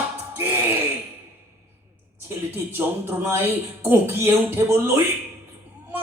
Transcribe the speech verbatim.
ছেলেটি যন্ত্রণায় কোঁকিয়ে উঠে বলল,